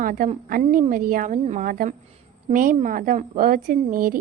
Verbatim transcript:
மாதம் அன்னி மரியாவின் மாதம். மே மாதம் வர்ஜின் மேரி